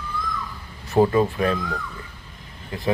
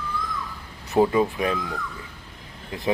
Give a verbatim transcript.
Photo frame મોકલી.